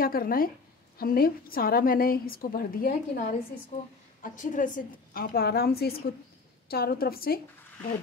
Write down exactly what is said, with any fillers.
क्या करना है, हमने सारा मैंने इसको भर दिया है किनारे से, इसको अच्छी तरह से आप आराम से इसको चारों तरफ से भर